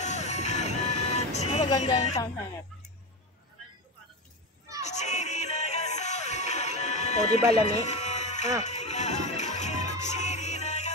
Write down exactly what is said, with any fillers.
Maganda yung sunset. O, di ba lami? Ah.